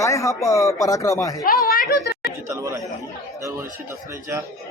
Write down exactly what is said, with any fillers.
काय हा पराक्रम आहे? तलवार आहे. दरवर्षी दसऱ्याच्या